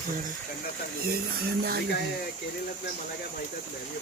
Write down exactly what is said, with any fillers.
त्यांना सांगितलं काय केलेलंच नाही, मला काय माहितच नाही.